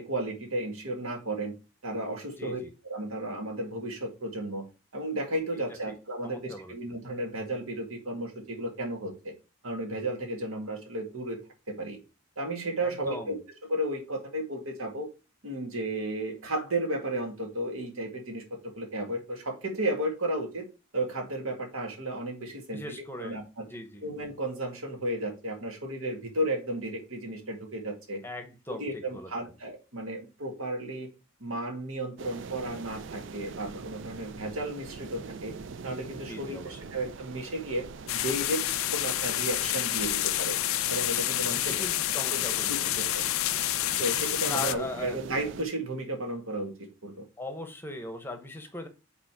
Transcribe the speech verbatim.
কোয়ালিটিটা এনশিওর না করেন, তারা অসুস্থ জি, হয়ে জি। পড়ান, তারা আমাদের ভবিষ্যৎ প্রজন্ম এবং দেখাই তো এটা যাচ্ছে ঠিক আজকাল আমাদের চমৎকার দেশে বিভিন্ন বলেছেন। ধরনের ভেজাল বিরোধী কর্মসূচি এগুলো কেন হচ্ছে? কারণ ওই ভেজাল থেকে যেন আমরা আসলে দূরে থাকতে পারি। তো আমি সেটা সবাইকে একদম। উদ্দেশ্য করে ওই কথাটাই বলতে চাবো উম যে খাদ্যের ব্যাপারে অন্তত এই টাইপের জিনিসপত্রগুলোকে এভয়েড করা সব ক্ষেত্রেই এভয়েড করা উচিত। তবে খাদ্যের ব্যাপারটা আসলে অনেক বেশি বিশেষ সেনসিটিভ করে কারণ আপনার জি, জি। হিউমেন কনজাম্পশন হয়ে যাচ্ছে। আপনার শরীরের ভিতরে একদম ডিরেক্টলি জিনিসটা ঢুকে যাচ্ছে। একদম যদি ঠিক একটা ভাত বলেছেন। অ্যা মানে প্রপারলি মান নিয়ন্ত্রণ করা না থাকে বা কোন ধরনের ভেজাল মিশ্রিত থাকে, তাহলে কিন্তু জি, জি, শরীরে অবশ্যই। সেটা একদম মিশে গিয়ে ডাইরেক্ট কোন একটা রিঅ্যাকশন দিয়ে দিতে পারে। এবং এটা কিন্তু মানুষের এটি চমৎকার বলেছেন। তো সেক্ষেত্রে আর আমাদের আ অবশ্যই আ একটা দায়িত্বশীল ভূমিকা পালন করা উচিত বলব। অবশ্যই, অবশ্যই। আর বিশেষ করে